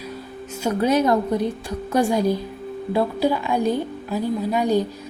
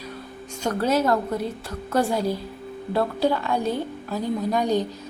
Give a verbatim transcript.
सगळे गावकरी थक्क झाले. डॉक्टर आले आणि म्हणाले,